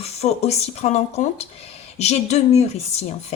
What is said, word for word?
faut aussi prendre en compte. J'ai deux murs ici en fait.